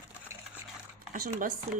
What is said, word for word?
عشان بس